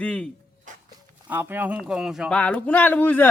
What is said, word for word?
તી આપણે શું કહું છું બાલું કોને આલવું છે